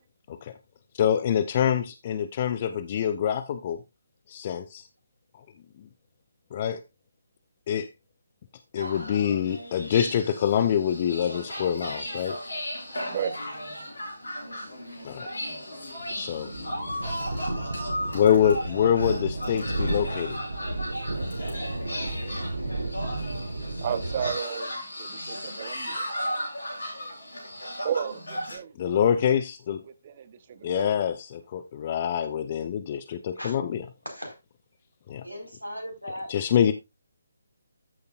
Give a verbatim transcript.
Okay. So in the terms in the terms of a geographical sense, right? It it would be a District of Columbia would be eleven square miles, right? Right. All right. So where would where would the states be located? Outside of the District of Columbia. Or within, The lowercase, the within the District of Columbia. yes, of cour- right within the District of Columbia. Yeah, Inside of that, just make it